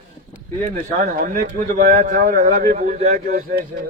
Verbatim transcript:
ये निशान हमने क्यों दबाया था और अगला भी भूल जाए कि उसने